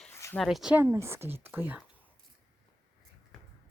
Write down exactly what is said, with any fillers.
наречений з квіткою.